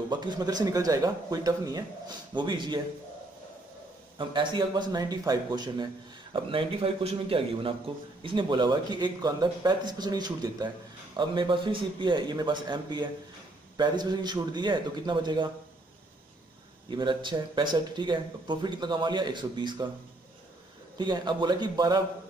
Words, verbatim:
बाकी उस मेथड से निकल जाएगा, कोई टफ नहीं है, वो भी इजी है। अब ऐसे ही आपके पास पचानवे क्वेश्चन है। अब पचानवे क्वेश्चन में क्या गिवन आपको, इसने बोला हुआ कि एक दुकानदार पैंतीस परसेंट की छूट देता है। अब मेरे पास फिर सीपी है, ये मेरे पास एमपी है, पैंतीस परसेंट की छूट दी है तो कितना बचेगा, ये मेरा अच्छा है पैंसठ, ठीक है। प्रॉफिट कितना कमा लिया, एक सौ बीस का, ठीक है। अब बोला कि बारह